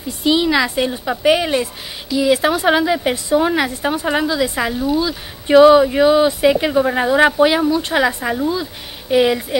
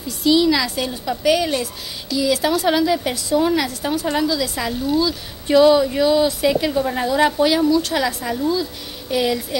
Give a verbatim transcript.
oficinas, en los papeles, y estamos hablando de personas, estamos hablando de salud. Yo, yo sé que el gobernador apoya mucho a la salud. El, el